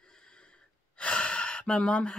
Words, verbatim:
My mom